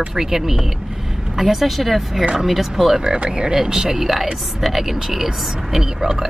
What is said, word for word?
freaking meat. I guess I should have, here, let me just pull over over here to show you guys the egg and cheese and eat real quick.